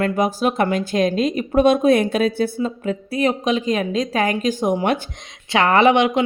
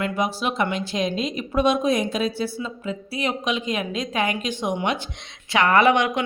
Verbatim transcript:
Comment బాక్స్లో comment చేయండి. ఇప్పుడు వరకు ఎంకరేజ్ చేస్తున్న ప్రతి ఒక్కరికి అండి థ్యాంక్ యూ సో మచ్. చాలా వరకు